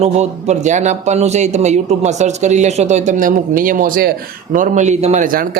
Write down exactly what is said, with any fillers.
અનુભવ પર ધ્યાન આપવાનું છે. એ તમે યુટ્યુબમાં સર્ચ કરી લેશો તો તમને અમુક નિયમો છે નોર્મલી તમારે જાણકારી